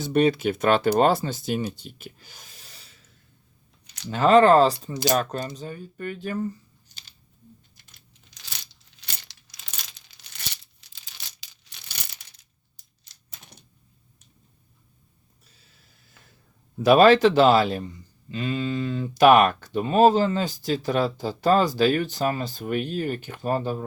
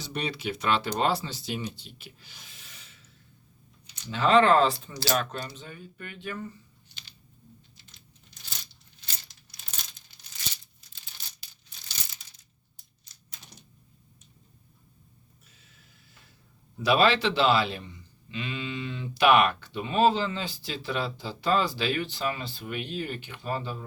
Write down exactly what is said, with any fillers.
збитки, втрати власності і не тільки. Гаразд, дякуємо за відповіді. Давайте далі. М-м, так, домовленості, тра-та-та, здають саме свої, в яких влада